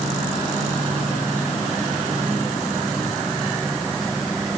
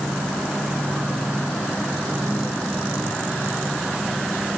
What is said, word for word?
(no speech)